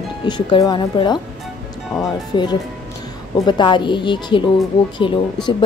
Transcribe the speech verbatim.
Issue करवाना पड़ा। और फिर वो बता रही है ये खेलो वो खेलो, उसे